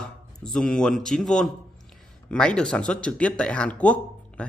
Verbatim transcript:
dùng nguồn chín vôn. Máy được sản xuất trực tiếp tại Hàn Quốc. Đấy,